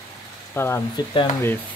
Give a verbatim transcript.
Ta làm system with